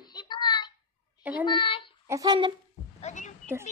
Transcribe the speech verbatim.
Efendim? Efendim?